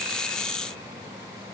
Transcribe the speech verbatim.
(no speech)